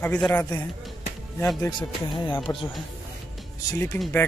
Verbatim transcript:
अब इधर आते हैं, यहाँ आप देख सकते हैं यहाँ पर जो है स्लीपिंग बैग